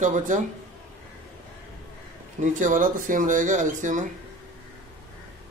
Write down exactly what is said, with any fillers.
क्या बचा, नीचे वाला तो सेम रहेगा एलसीएम में